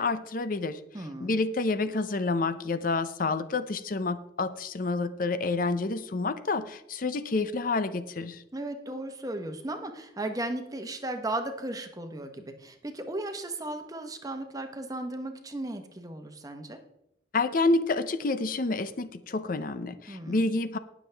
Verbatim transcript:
Arttırabilir. Hımm. Birlikte yemek hazırlamak ya da sağlıklı atıştırma atıştırmalıkları eğlenceli sunmak da süreci keyifli hale getirir. Evet, doğru söylüyorsun ama ergenlikte işler daha da karışık oluyor gibi. Peki o yaşta sağlıklı alışkanlıklar kazandırmak için ne etkili olur sence? Ergenlikte açık iletişim ve esneklik çok önemli. Hımm. Bilgiyi